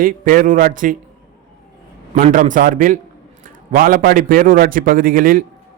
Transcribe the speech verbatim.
பேரூராட்சி மன்றம் சார்பில் வாழப்பாடி பேரூராட்சி பகுதிகளில்